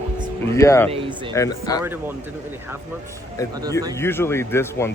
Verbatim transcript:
It's yeah, amazing. And the Florida I, one didn't really have much. I don't think. Usually this one